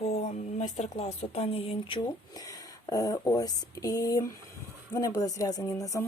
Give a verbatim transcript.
по майстер-класу Таня Янчу. Ось, і вони були зв'язані на замок.